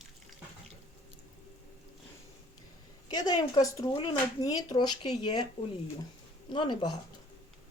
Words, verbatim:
Кидаємо в каструлю, на дні трошки є олію, але не багато.